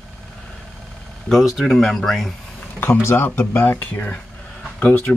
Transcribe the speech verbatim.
goes through the membrane, comes out the back here, goes through